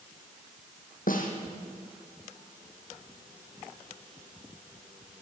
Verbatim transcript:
(no speech)